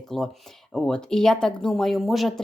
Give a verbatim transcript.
От. І я так думаю, може,